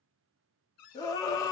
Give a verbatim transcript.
(no speech)